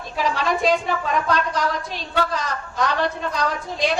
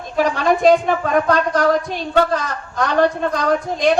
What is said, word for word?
ఇక్కడ మనం చేసిన పొరపాటు కావచ్చు, ఇంకొక ఆలోచన కావచ్చు, లేదా